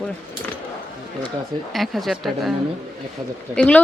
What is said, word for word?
এক হাজার টাকা। এগুলো